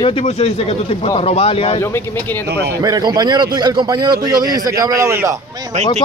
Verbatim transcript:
Yo tipo se dice que tú te impuestas a robarle a él. Yo mil quinientos pesos. Mire, el compañero tuyo, el compañero tuyo dice que habla la verdad.